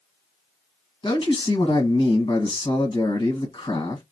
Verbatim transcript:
Don't you see what I mean by the solidarity of the craft?